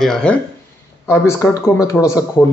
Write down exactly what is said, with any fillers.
गया है। अब इस कट को मैं थोड़ा सा खोल